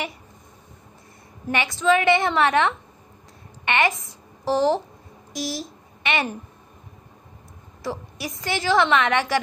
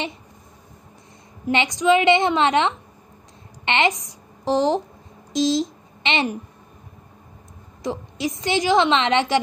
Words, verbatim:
Next word है हमारा S O E N. तो इससे जो हमारा